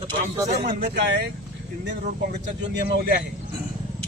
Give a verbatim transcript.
आमचं म्हणणं काय, इंडियन रोड काँग्रेसचा जो नियमावली आहे